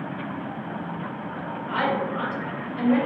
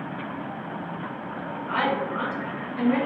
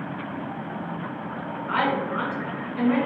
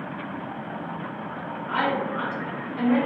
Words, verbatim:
I want and